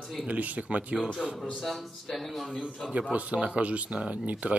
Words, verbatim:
личных мотивов. Я просто нахожусь на нейтральном